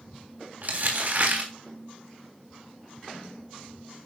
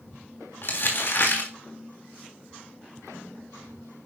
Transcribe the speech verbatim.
(no speech)